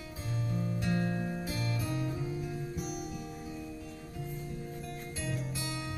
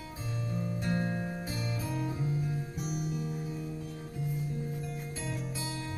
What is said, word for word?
(no speech)